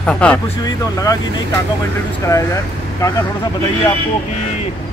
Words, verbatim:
खुशी हुई तो लगा कि नहीं काका को इंट्रोड्यूस कराया जाए। काका थोड़ा सा बताइए आपको कि